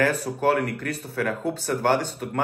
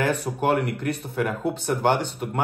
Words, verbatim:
S. Okolini Kristofera Hupsa dvadesetog maja